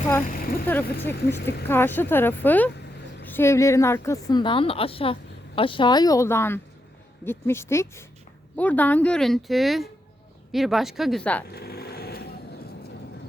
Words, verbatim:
Bu tarafı çekmiştik. Karşı tarafı şu evlerin arkasından aşağı aşağı yoldan gitmiştik. Buradan görüntü bir başka güzel.